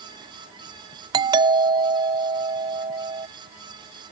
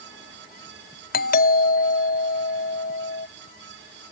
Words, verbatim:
(no speech)